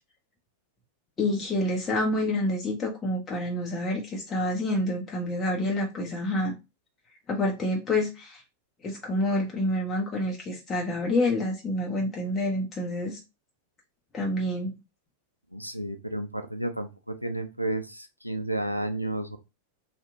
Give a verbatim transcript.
y que él estaba muy grandecito como para no saber qué estaba haciendo. En cambio, Gabriela, pues ajá. Aparte, pues es como el primer man con el que está Gabriela, si me hago entender. Entonces, también, Sí, pero en parte ya tampoco tiene pues quince años,